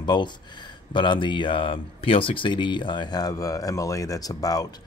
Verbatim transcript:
both. But on the uh, P L six eighty, I have a M L A that's about